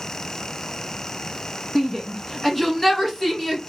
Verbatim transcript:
leaving, and you'll never see me again.